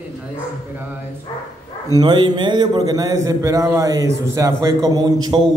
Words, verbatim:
Nadie se esperaba eso. Nueve y medio porque nadie se esperaba eso. O sea, fue como un show.